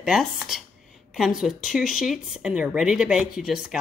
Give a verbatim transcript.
Best comes with two sheets, and they're ready to bake. You just got